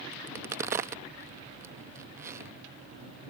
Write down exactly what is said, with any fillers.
(no speech)